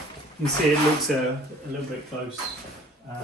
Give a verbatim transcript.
You can see it looks a, a little bit close.